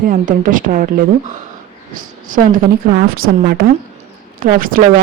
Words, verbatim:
అంత ఇంట్రెస్ట్ రావట్లేదు. సో అందుకని క్రాఫ్ట్స్ అనమాట. క్రాఫ్ట్స్లో